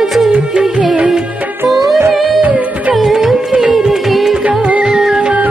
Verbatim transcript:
भी है